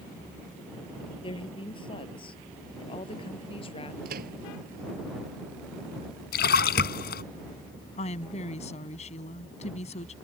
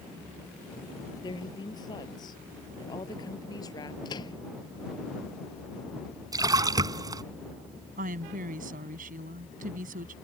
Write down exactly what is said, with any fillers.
There have been floods, but all the companies rather. I am very sorry, Sheila, to be so